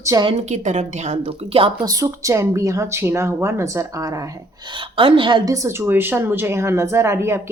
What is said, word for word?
चैन की तरफ ध्यान दो, क्योंकि आपका सुख चैन भी यहाँ छीना हुआ नजर आ रहा है। अनहेल्दी सिचुएशन मुझे यहाँ नजर आ रही है, आपकी